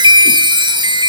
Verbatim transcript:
(no speech)